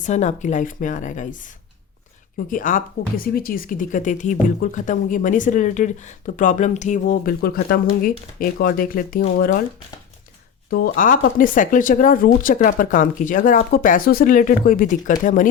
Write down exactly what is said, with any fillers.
सन आपकी लाइफ में आ रहा है गाइस, क्योंकि आपको किसी भी चीज़ की दिक्कतें थी बिल्कुल ख़त्म होंगी। मनी से रिलेटेड तो प्रॉब्लम थी वो बिल्कुल ख़त्म होंगी। एक और देख लेती हूँ ओवरऑल। तो आप अपने सैक्रल चक्र और रूट चक्र पर काम कीजिए। अगर आपको पैसों से रिलेटेड कोई भी दिक्कत है, मनी